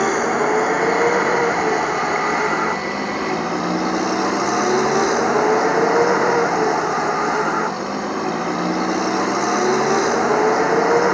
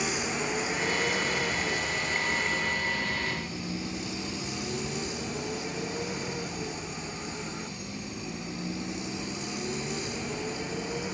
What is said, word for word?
(no speech)